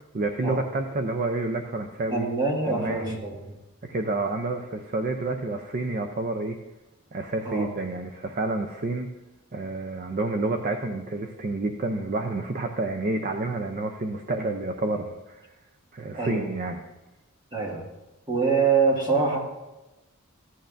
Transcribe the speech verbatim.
ويبقى في اللغة اه التالتة اللي هو إيه، يقول لك فرنساوي، ألماني ألماني وفرنساوي. كده. اه اما في السعوديه دلوقتي بقى الصيني يعتبر ايه، اساسي جدا اه يعني. ففعلا الصين آه، عندهم اللغه بتاعتهم انترستنج جدا، الواحد المفروض حتى يعني ايه يتعلمها، لان هو في المستقبل يعتبر آه، صيني أيوه يعني. أيوه. وبصراحة